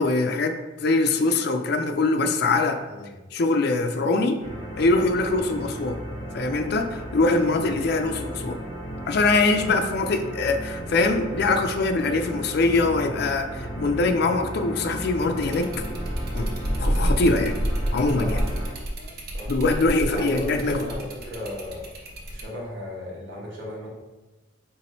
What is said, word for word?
وحاجات زي سويسرا والكلام ده كله، بس على شغل فرعوني، يروح يقول لك الاقصر واسوان. فاهم انت؟ يروح المناطق اللي فيها الاقصر واسوان عشان هيعيش بقى في مناطق فاهم ليها علاقه شويه بالارياف المصريه، وهيبقى مندمج معاهم اكتر. وبصراحه في مناطق هناك خطيره يعني عموما يعني الواحد بيروح يعني دماغه.